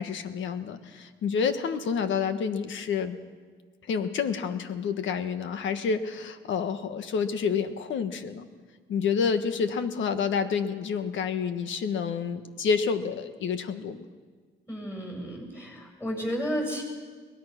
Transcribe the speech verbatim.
是什么样的？你觉得他们从小到大对你是那种正常程度的干预呢？还是，呃，说就是有点控制呢？你觉得就是他们从小到大对你的这种干预，你是能接受的一个程度吗？嗯，我觉得其